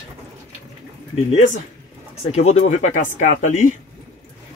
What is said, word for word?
Beleza? Esse aqui eu vou devolver pra cascata ali.